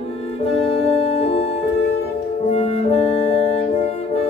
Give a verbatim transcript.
(no speech)